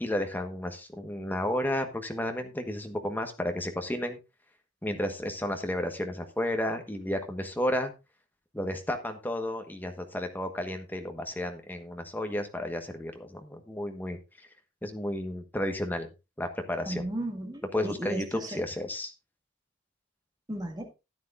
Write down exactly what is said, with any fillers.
y la dejan unas, una hora aproximadamente, quizás un poco más, para que se cocinen, mientras son las celebraciones afuera, y ya con deshora lo destapan todo y ya sale todo caliente y lo vacían en unas ollas para ya servirlos, ¿no? Es muy, muy, es muy tradicional la preparación. Mm, Lo puedes y, buscar y en esto YouTube si se... haces. Vale.